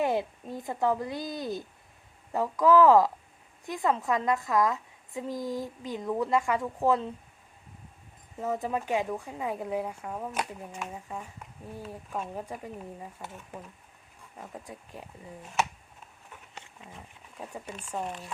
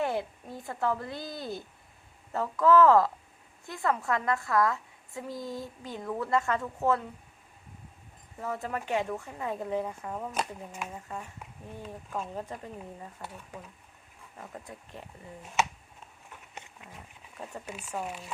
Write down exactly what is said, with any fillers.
ศมีสตรอเบอรี่แล้วก็ที่สำคัญนะคะจะมีบีทรูทนะคะทุกคนเราจะมาแกะดูข้างในกันเลยนะคะว่ามันเป็นยังไงนะคะนี่กล่องก็จะเป็นอย่างนี้นะคะทุกคนเราก็จะแกะเลยอ่าก็จะเป็นซอง